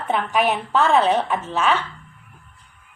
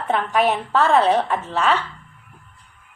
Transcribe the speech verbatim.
rangkaian paralel adalah